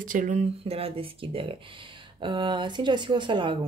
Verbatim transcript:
ce luni de la deschidere. Uh, sincer, sigur o să-l arunc.